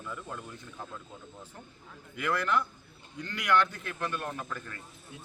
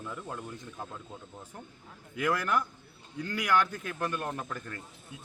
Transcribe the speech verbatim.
ఉన్నారు వాళ్ళ గురించి కాపాడుకోవడం కోసం ఏవైనా ఇన్ని ఆర్థిక ఇబ్బందులు ఉన్నప్పటికీ